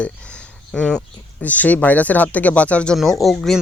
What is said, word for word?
সেই ভাইরাসের হাত থেকে বাঁচার জন্য অগ্রিম